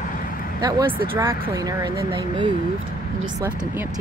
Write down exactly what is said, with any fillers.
That was the dry cleaner, and then they moved and just left an empty